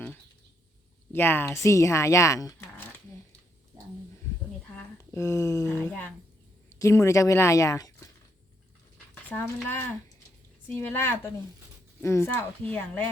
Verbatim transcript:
ยาสี่หาอย่างหาอย่างตัวนี้ทาเออหาอย่างกินมื้อละจักเวลายาสามเวลาสี่เวลาตัวนี้เช้าเที่ยงแลง